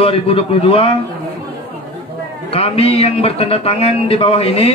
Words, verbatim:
dua ribu dua puluh dua kami yang bertanda tangan di bawah ini